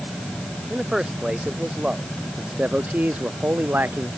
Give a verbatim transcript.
In the first place, it was low. Its devotees were wholly lacking